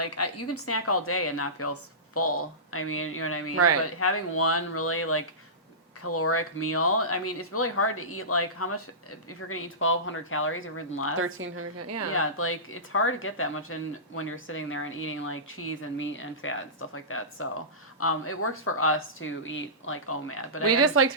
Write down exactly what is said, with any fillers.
Like, I, you can snack all day and not feel full. I mean, you know what I mean? Right. But having one really, like, caloric meal, I mean, it's really hard to eat, like, how much, if you're going to eat twelve hundred calories or even less. thirteen hundred, yeah. Yeah, like, it's hard to get that much in when you're sitting there and eating, like, cheese and meat and fat and stuff like that. So, um, it works for us to eat, like, O M A D. But we I, just like to